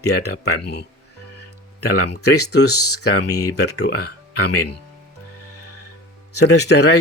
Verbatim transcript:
di hadapan-Mu. Dalam Kristus kami berdoa. Amin. Saudara-saudara,